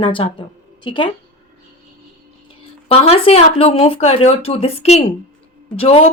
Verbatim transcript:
ना चाहते हो, ठीक है। वहां से आप लोग मूव कर रहे हो टू दिस किंग, जो